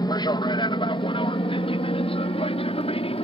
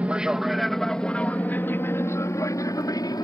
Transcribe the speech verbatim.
Commercial ran at about one hour and fifty minutes of flight time remaining.